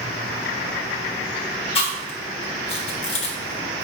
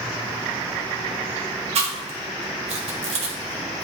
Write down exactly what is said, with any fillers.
(no speech)